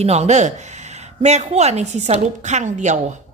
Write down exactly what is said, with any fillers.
พี่น้องเด้อแม่ครัวนี่สิสรุปครั้งเดียว